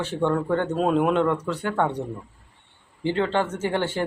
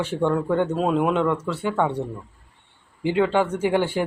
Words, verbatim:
বশীকরণ করে দিব উনি অনুরোধ করছে তার জন্য। ভিডিওটা দিতে গেলে সে